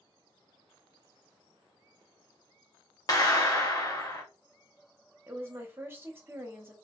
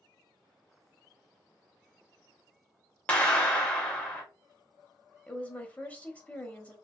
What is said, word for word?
It was my first experience of